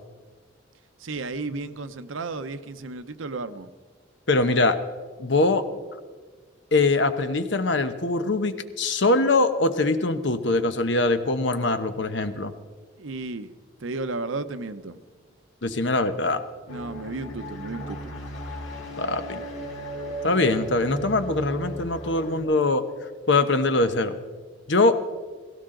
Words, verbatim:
Sí, ahí bien concentrado, diez quince minutitos lo armo. Pero mira, vos eh, ¿aprendiste a armar el cubo Rubik solo o te viste un tuto de casualidad de cómo armarlo, por ejemplo? Y te digo la verdad o te miento. Decime la verdad, No, me vi un tuto, me vi un tuto. papi. Está bien, está bien. No está mal porque realmente no todo el mundo puede aprenderlo de cero. Yo